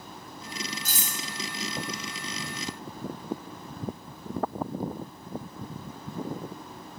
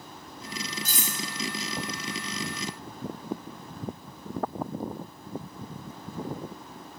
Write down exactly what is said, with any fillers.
(no speech)